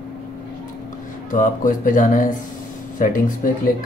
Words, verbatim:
तो आपको इस पे जाना है, सेटिंग्स पे क्लिक